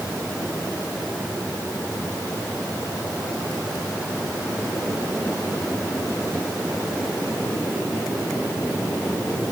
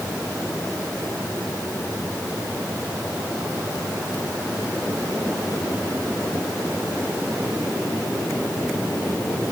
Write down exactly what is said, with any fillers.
(no speech)